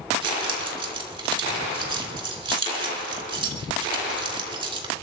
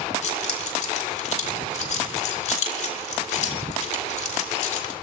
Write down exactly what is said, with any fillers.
(no speech)